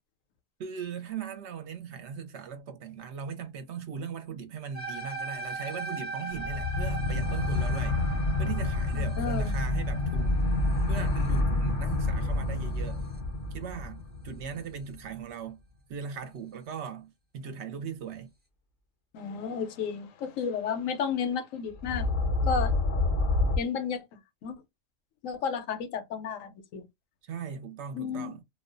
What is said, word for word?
คือถ้าร้านเราเน้นขายนักศึกษาและตกแต่งร้านเราไม่จำเป็นต้องชูเรื่องวัตถุดิบให้มันดีมากก็ได้เราใช้วัตถุดิบท้องถิ่นนี่แหละเพื่อประหยัดต้นทุนเราด้วยเพื่อที่จะขายแบบเอคงราคาอให้แบบถูกเพื่อดึงดูดกลุ่มนักศึกษาเข้ามาได้เยอะๆคิดว่าจุดเนี้ยน่าจะเป็นจุดขายของเราคือราคาถูกแล้วก็มีจุดถ่ายรูปที่สวยอ๋อโอเคก็คือแบบว่าไม่ต้องเน้นวัตถุดิบมากก็เน้นบรรยากาศเนาะแล้วก็ราคาที่จับต้องได้โอเคใช่ถูกต้องอืมถูกต้อง